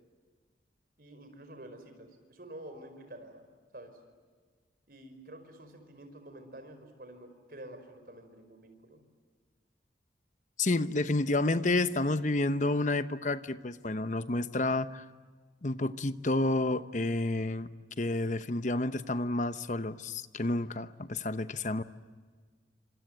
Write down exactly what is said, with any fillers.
Y incluso lo de las citas. Eso no, no implica nada, ¿sabes? Y creo que son sentimientos momentáneos los cuales no crean absolutamente ningún vínculo. Sí, definitivamente estamos viviendo una época que, pues bueno, nos muestra un poquito eh, que definitivamente estamos más solos que nunca, a pesar de que seamos